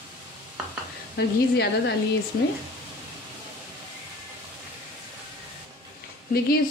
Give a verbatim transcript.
और घी ज़्यादा डालिए इसमें। देखिए